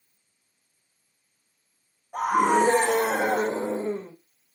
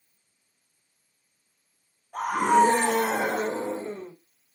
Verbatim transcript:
(no speech)